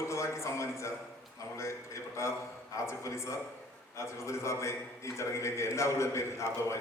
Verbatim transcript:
സമ്മാനിച്ച നമ്മുടെ പ്രിയപ്പെട്ട ആസിഫ് അലി സാർ ആസിഫ് അലി സാറിനെ ഈ ചടങ്ങിലേക്ക് എല്ലാവരുടെയും പേരിൽ ആദരവായി